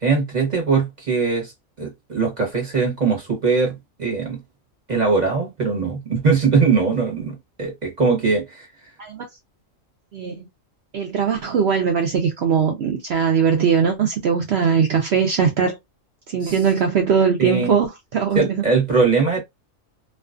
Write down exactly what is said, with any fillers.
Es entrete porque es- eh, los cafés se ven como súper eh, elaborados, pero no. No, no, no. Eh, Es como que Además, eh, el trabajo igual me parece que es como ya divertido, ¿no? Si te gusta el café, ya estar sintiendo el café todo el sí, tiempo, está sí, bueno. el problema